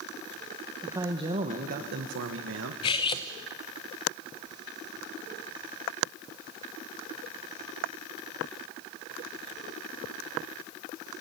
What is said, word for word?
The fine gentleman got them for me, ma'am.